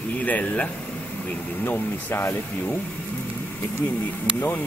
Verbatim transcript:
livella, quindi non mi sale più, e quindi non